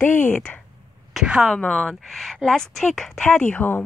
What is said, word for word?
did. Come on, let's take Teddy home.